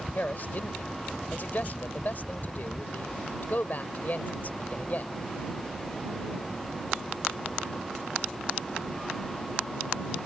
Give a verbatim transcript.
Harris didn't and suggested that the best thing to do would be to go back to the entrance and begin again.